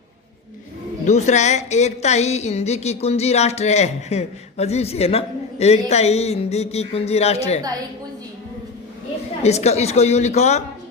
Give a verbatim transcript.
दूसरा है एकता ही हिंदी की कुंजी राष्ट्र है। अजीब से है ना, एकता ही हिंदी की कुंजी राष्ट्र है। इसको इसको यूं लिखो,